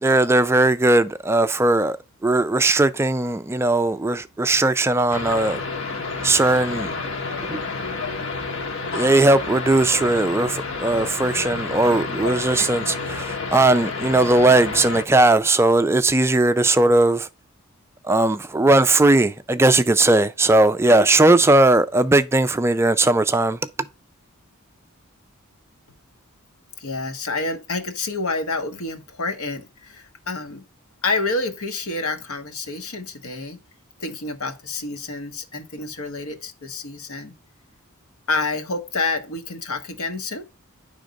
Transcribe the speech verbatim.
They're they're very good uh, for re- restricting, you know, re- restriction on uh, certain. They help reduce re- ref- uh, friction or resistance on, you know, the legs and the calves, so it's easier to sort of um, run free, I guess you could say. So yeah, shorts are a big thing for me during summertime. Yes, I I could see why that would be important. Um, I really appreciate our conversation today, thinking about the seasons and things related to the season. I hope that we can talk again soon.